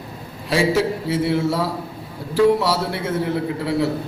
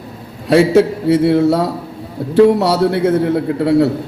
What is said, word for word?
hi tech രീതിയിലുള്ള ഏറ്റവും ആധുനിക രീതിയിലുള്ള കെട്ടിടങ്ങൾ